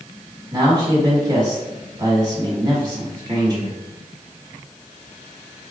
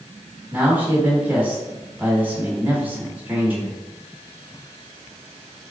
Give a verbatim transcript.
Now she had been kissed by this magnificent stranger.